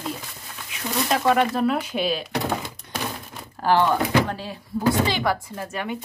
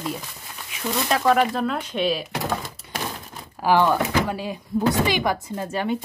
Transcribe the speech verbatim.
দিয়ে শুরুটা করার জন্য সে মানে বুঝতেই পারছে না যে আমি